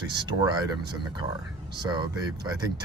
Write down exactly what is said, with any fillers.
store items in the car. So they've, I think,